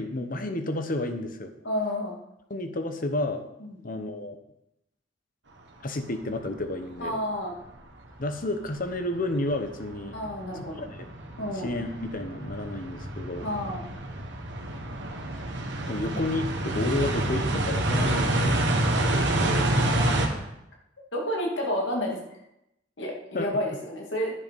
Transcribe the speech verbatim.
もう前に飛ばせばいいんですよ。前に飛ばせば、あの走っていってまた打てばいいんで、打数重ねる分には別にそこまで遅延みたいにならないんですけど、横に行ってボールがどこ行ったか分からない。どこに行ったか分かんないですね。いや、やばいですよね。それ